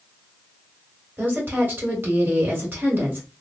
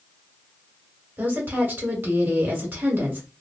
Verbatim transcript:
Those attached to a deity as attendants